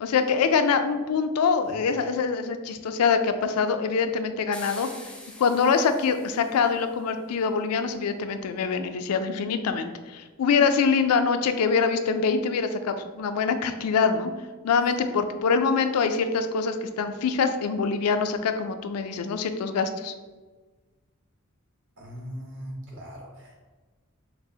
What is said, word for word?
O sea que he ganado un punto, esa, esa, esa chistoseada que ha pasado, evidentemente he ganado. Cuando lo he sacado y lo he convertido a bolivianos, evidentemente me he beneficiado infinitamente. Hubiera sido lindo anoche que hubiera visto en veinte, hubiera sacado una buena cantidad, ¿no? Nuevamente porque por el momento hay ciertas cosas que están fijas en bolivianos acá, como tú me dices, ¿no? Ciertos gastos. Mm, claro.